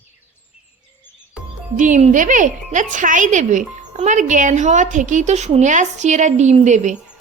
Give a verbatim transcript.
ডিম দেবে না ছাই দেবে? আমার জ্ঞান হওয়া থেকেই তো শুনে আসছি এরা ডিম দেবে।